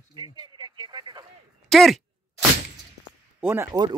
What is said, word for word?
Kiri. Ona